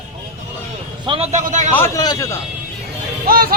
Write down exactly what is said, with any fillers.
সনদটা কোথায় গেল?